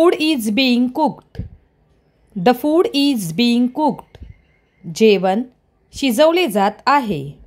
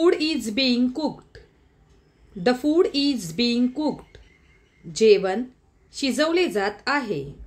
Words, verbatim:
Food is being cooked. The food is being cooked. जेवण शिजवले जात आहे.